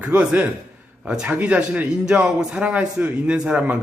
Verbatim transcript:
그것은 자기 자신을 인정하고 사랑할 수 있는 사람만